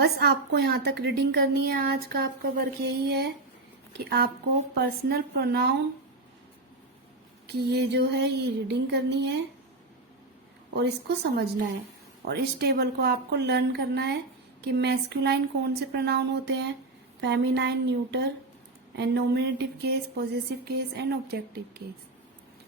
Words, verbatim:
बस आपको यहाँ तक रीडिंग करनी है। आज का आपका वर्क यही है कि आपको पर्सनल प्रोनाउन की ये जो है ये रीडिंग करनी है और इसको समझना है और इस टेबल को आपको लर्न करना है कि मैस्कुलाइन कौन से प्रोनाउन होते हैं, feminine, neuter and nominative case, possessive case and objective case.